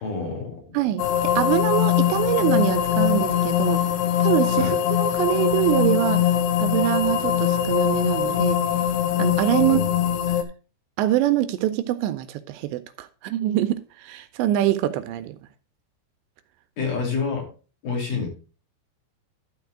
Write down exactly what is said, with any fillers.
おはい。で、油も炒めるのには使うんですけど、多分市販のカレールーよりは油がちょっと少なめなので、あの、洗い物、油のギトギト感がちょっと減るとか。そんないいことがあります。え、味は美味しいの？